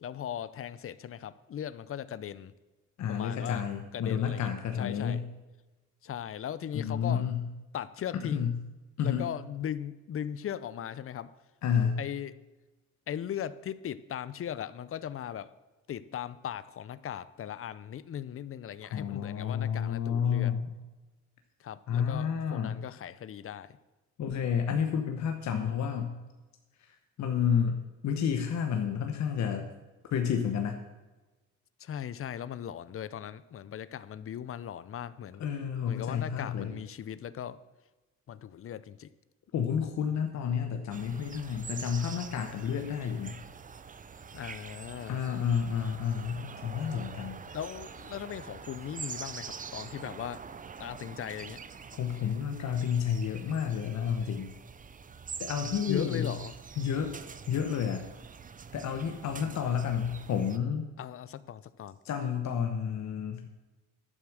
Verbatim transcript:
แล้วพอแทงเสร็จใช่ไหมครับเลือดมันก็จะกระเด็นประมาณว่ากระเด็นอะไรใช่ใช่ใช่แล้วทีนี้เขาก็ตัดเชือกทิ้งแล้วก็ดึงดึงเชือกออกมาใช่ไหมครับไอไอเลือดที่ติดตามเชือกอ่ะมันก็จะมาแบบติดตามปากของหน้ากากแต่ละอันนิดนึงนิดนึงอะไรเงี้ยให้มันเหมือนกับว่าหน้ากากมันดูดเลือดครับแล้วก็คนนั้นก็ไขคดีได้โอเคอันนี้คุณเป็นภาพจำเพราะว่ามันวิธีฆ่ามันค่อนข้างจะครีเอทีฟเหมือนกันนะใช่ใช่แล้วมันหลอนด้วยตอนนั้นเหมือนบรรยากาศมันบิ้วมันหลอนมากเหมือนเหมือนกับว่าหน้ากากมันมีชีวิตแล้วก็มาดูดเลือดจริงๆโอ้คุ้นๆนะตอนนี้แต่จำไม่ค่อยได้แต่จำภาพหน้ากากกับเลือดได้อยู่นะอ่าอ่าอ่าอ่าอ่าแล้วแล้วถ้าเป็นของคุณนี่มีบ้างไหมครับตอนที่แบบว่าตาตึงใจอะไรเงี้ยผมผมมันตาตึงใจเยอะมากเลยนะจริงแต่เอาที่เยอะเลยเหรอเยอะเยอะเลยอ่ะแต่เอาที่เอาสักตอนแล้วกันผมเอาเอาสักตอนสักตอนจำตอน